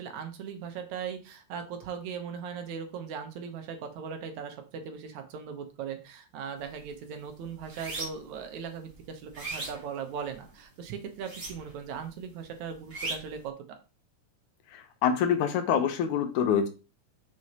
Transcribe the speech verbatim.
আঞ্চলিক ভাষাটাই আ কোথাও গিয়ে মনে হয় না যে এরকম যে আঞ্চলিক ভাষায় কথা বলাটাই তারা সবচাইতে বেশি স্বাচ্ছন্দ্য বোধ করেন। আ দেখা গিয়েছে যে নতুন ভাষায় তো আ এলাকা ভিত্তিক আসলে কথাটা বলা বলে না। তো সেক্ষেত্রে আপনি কি মনে করেন যে আঞ্চলিক ভাষাটার গুরুত্বটা আসলে কতটা? আঞ্চলিক ভাষার তো অবশ্যই গুরুত্ব রয়েছে।